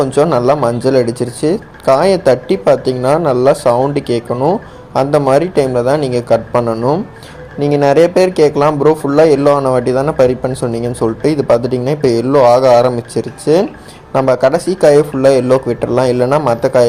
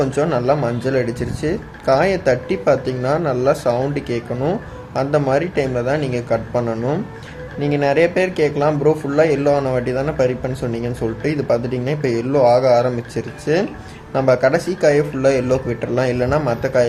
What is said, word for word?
கொஞ்சம் நல்லா மஞ்சள் அடிச்சிருச்சு. காயை தட்டி பார்த்திங்கன்னா நல்லா சவுண்டு கேட்கணும். அந்த மாதிரி டைமில் தான் நீங்கள் கட் பண்ணணும். நீங்கள் நிறைய பேர் கேட்கலாம், ப்ரோ ஃபுல்லாக எல்லோ ஆன வாட்டி தானே பறிப்பேன்னு சொன்னீங்கன்னு சொல்லிட்டு. இது பார்த்துட்டிங்கன்னா இப்போ எல்லோ ஆக ஆரம்பிச்சிருச்சு. நம்ம கடைசி காயை ஃபுல்லாக எல்லோக்கு விட்டுடலாம், இல்லைனா மற்ற காய்